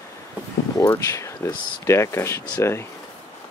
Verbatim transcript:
porch, this deck I should say.